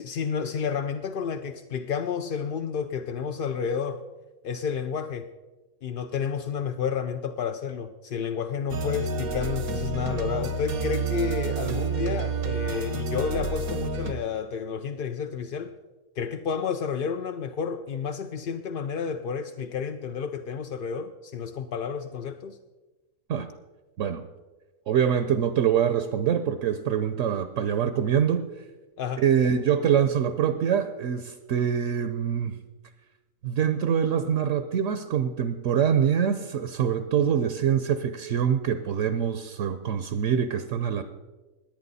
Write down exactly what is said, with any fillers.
Si, no- si la herramienta con la que explicamos el mundo que tenemos alrededor es el lenguaje y no tenemos una mejor herramienta para hacerlo, si el lenguaje no puede explicarlo, entonces nada lo hará. ¿Usted cree que algún día, eh, y yo le apuesto mucho a la tecnología de inteligencia artificial, cree que podamos desarrollar una mejor y más eficiente manera de poder explicar y entender lo que tenemos alrededor, si no es con palabras y conceptos? Ah, bueno, obviamente no te lo voy a responder porque es pregunta para llevar comiendo. Ajá. Eh, yo te lanzo la propia. Este, mm, dentro de las narrativas contemporáneas, sobre todo de ciencia ficción que podemos eh, consumir y que están a la